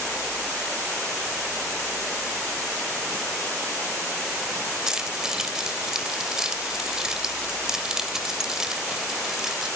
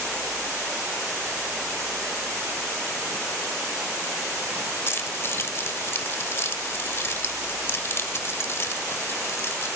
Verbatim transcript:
(no speech)